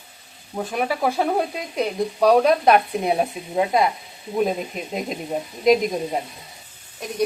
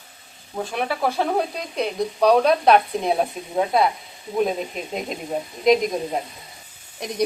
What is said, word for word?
মশলাটা কষানো হইতে হইতে দুধ পাউডার দারচিনি এলাচি গুঁড়াটা গুলে রেখে রেখে দিব আর কি, রেডি করে রাখবো।